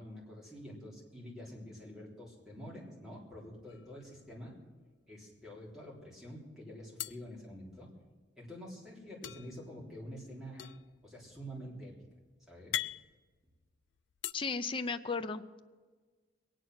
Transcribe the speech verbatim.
una cosa así, y entonces Ivy ya se empieza a liberar todos sus temores, ¿no? Producto de todo el sistema, este, o de toda la opresión que ella había sufrido en ese momento. Entonces, no sé, fíjate, se me hizo como que una escena, o sea, sumamente épica, ¿sabes? Sí, sí, me acuerdo.